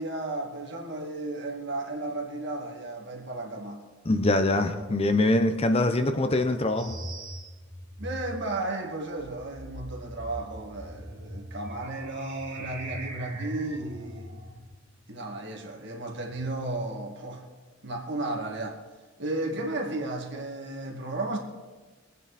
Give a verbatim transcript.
Ya pensando ahí en la, en la retirada ya para ir para la cama. Ya, ya. Bien, bien, bien. ¿Qué andas haciendo? ¿Cómo te viene el trabajo? Bien, va ahí, pues eso, hay un montón de trabajo. eh, Camarero, era día libre aquí y, y nada, y eso. Y hemos tenido puf, una, una barbaridad. Eh, ¿qué me decías? ¿Que programas?